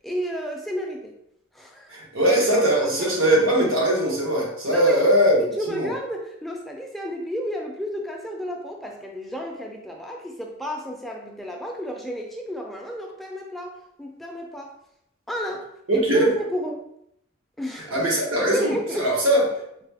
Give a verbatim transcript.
Et heu, c'est mérité. Ouais, ça, tu as ça, je savais pas, mais tu as raison, c'est vrai. Ça, Non, mais ouais, si tu effectivement. regardes, l'Australie, c'est un des pays où il y a le plus de cancer de la peau parce qu'il y a des gens qui habitent là-bas, qui ne sont pas censés habiter là-bas, que leur génétique, normalement, ne leur permet pas. Ne permet pas. Voilà. Et bien OK. fait pour eux. Ah, mais ça, tu as raison. Ça, alors ça